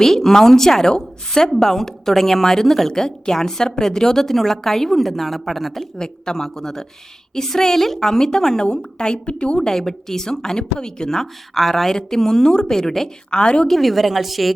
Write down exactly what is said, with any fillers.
P മൗൺജാരോ, സെബ്ബൗണ്ട് തുടങ്ങിയ മരുന്നുകൾക്ക് cancer പ്രതിരോധത്തിനുള്ള കഴിവുണ്ടെന്നാണ് പഠനത്തിൽ വ്യക്തമാക്കുന്നത്. ഇസ്രയേലിൽ അമിതവണ്ണവും ടൈപ്പ് ടു ഡയബറ്റീസും അനുഭവിക്കുന്ന ആറായിരത്തി മുന്നൂറ് പേരുടെ ആരോഗ്യ വിവരങ്ങൾ ശേഖരിച്ചു